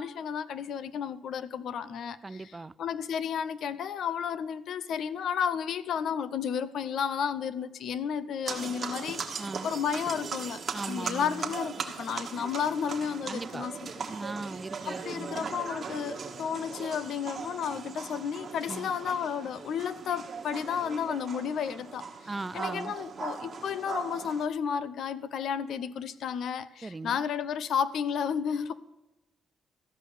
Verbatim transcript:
மனுஷங்க தான் கடைசி வரைக்கும் நம்ம கூட இருக்க போறாங்க. கண்டிப்பா. உனக்கு சரியான்னு கேட்டேன். அவளும் இருந்துகிட்டு சரின்னா, ஆனா அவங்க வீட்ல வந்து அவங்களுக்கு கொஞ்சம் விருப்பம் இல்லாம தான் வந்து இருந்துச்சு. என்ன இது அப்படிங்கிற மாரி ஆ. ஒரு பயம் இருக்கும்ல. ஆமாமா. எல்லாருக்குமே இருக்கும். இப்ப நாளைக்கு நம்மளா இருந்தாலுமே வந்து அது இருக்க கண்டிப்பா. தான் செய்யும். ஆ இருக்கும், அப்படி இருக்கும். இருக்கிறப்போ அவளுக்கு தோணுச்சு அப்படிங்கிறப்போ நான் அவகிட்ட சொல்லி, ம். கடைசியில வந்து அவளோட உள்ளத்தபடி தான் வந்து அவ அந்த முடிவ எடுத்தா. ஆ, ஆ. என்ன கேட்டா இப்போ இப்போ இன்னும் ரொம்ப சந்தோஷமா இருக்கா. இப்ப கல்யாண தேதி குறிச்சுட்டாங்க. சரிங்க. நாங்க ரெண்டு பேரும் ஷாப்பிங்ல வந்து